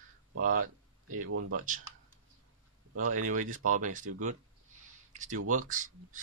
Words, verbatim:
but it won't budge. Well, anyway, this power bank is still good, still works,